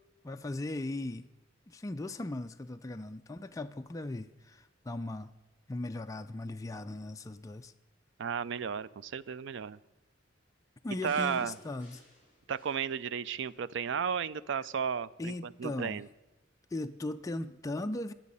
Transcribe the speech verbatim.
Vai fazer aí. Tem duas semanas que eu tô treinando. Então daqui a pouco deve dar uma, uma melhorada, uma aliviada nessas duas. Ah, melhora, com certeza melhora. E Aí eu tenho tá, gostado. tá comendo direitinho pra treinar ou ainda tá só por enquanto no Então, treino? eu tô tentando